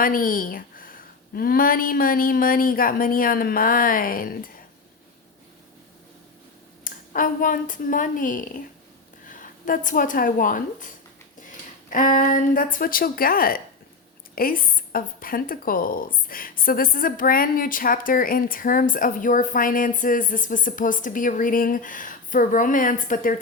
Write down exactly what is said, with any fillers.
Money. Money, money, money. Got money on the mind. I want money. That's what I want. And that's what you'll get. Ace of Pentacles. So this is a brand new chapter in terms of your finances. This was supposed to be a reading for romance, but they're